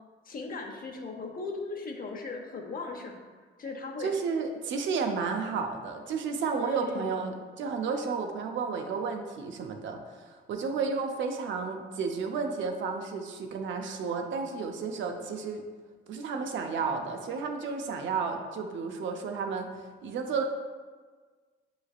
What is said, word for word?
情感需求和沟通需求是很旺盛，就是他会就是其实也蛮好的，就是像我有朋友，就很多时候我朋友问我一个问题什么的，我就会用非常解决问题的方式去跟他说，但是有些时候其实不是他们想要的，其实他们就是想要，就比如说说他们已经做